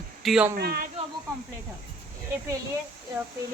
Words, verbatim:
ટીયમ આ જો અબો કમ્પ્લીટ હે એ પેલી પેલી